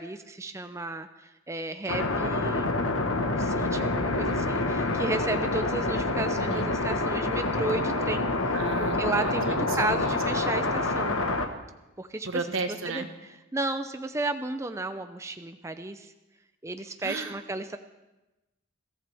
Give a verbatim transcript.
Paris, que se chama, eh, Heaven City, alguma coisa assim, que recebe todas as notificações das estações de metrô e de trem, porque Ah, lá tem muito caso de interessante. fechar a estação. Porque, tipo assim, se Protesto, você de né? não, se você abandonar uma mochila em Paris, eles fecham aquela esta